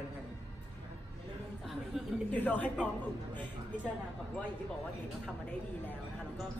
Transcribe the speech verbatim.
ไม่แน่ใจเดี๋ยวรอให้พร้อมผมพิจารณาก่อนว่าอย่างที่บอกว่าเห็นเราทำมาได้ดีแล้วนะคะแล้วก็